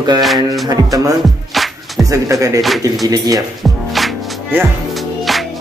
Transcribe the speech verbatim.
Bukan hari pertama, besok kita akan ada aktiviti lagi ya. Ya.